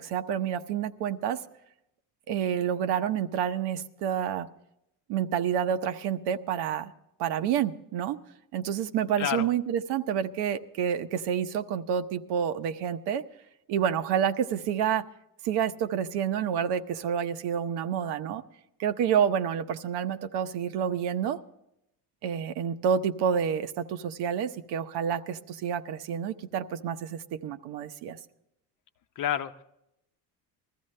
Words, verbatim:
sea, pero mira, a fin de cuentas, eh, lograron entrar en esta mentalidad de otra gente para para bien, ¿no? Entonces, me pareció Claro. muy interesante ver que que que se hizo con todo tipo de gente y, bueno, ojalá que se siga siga esto creciendo en lugar de que solo haya sido una moda, ¿no? Creo que yo, bueno, en lo personal me ha tocado seguirlo viendo, eh, en todo tipo de estatus sociales y que ojalá que esto siga creciendo y quitar, pues, más ese estigma, como decías. Claro.